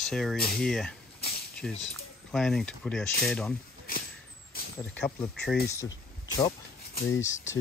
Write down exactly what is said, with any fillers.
This area here, which is planning to put our shed on, got a couple of trees to chop. These two